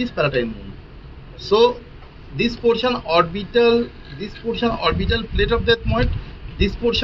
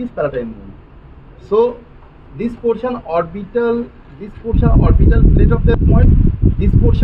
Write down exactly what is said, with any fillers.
is palatine bone. So this portion orbital, this portion orbital plate of that point, this portion